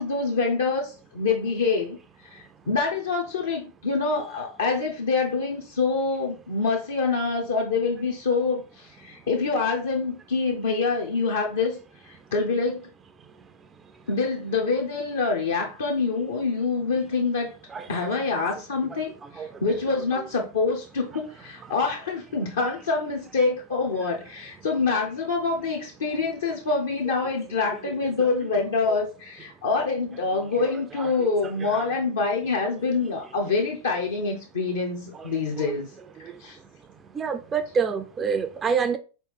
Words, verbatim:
those vendors they behave, that is also like, you know uh, as if they are doing so mercy on us, or they will be so, if you ask them ki bhaiya you have this, they'll be like, they'll, the way they'll uh, react on you, you will think that have I asked something which was not supposed to, or done some mistake or what. So maximum of the experiences for me now interacting with those vendors, or in, uh, going to mall and buying has been a very tiring experience these days. Yeah, but uh, uh, I understand